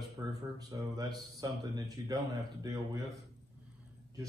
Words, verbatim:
proofer, so that's something that you don't have to deal with.